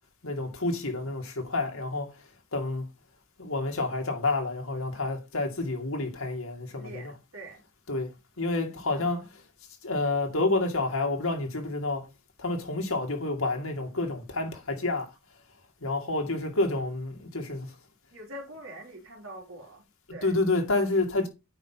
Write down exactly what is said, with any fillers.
那种凸起的那种石块，然后等我们小孩长大了，然后让他在自己屋里攀岩什么的。对对，因为好像呃德国的小孩，我不知道你知不知道，他们从小就会玩那种各种攀爬架，然后就是各种就是有在公园里看到过。对对对对，但是他